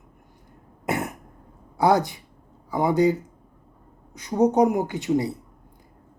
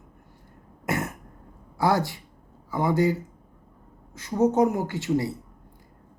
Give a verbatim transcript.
আজ আমাদের শুভকর্ম কিছু নেই,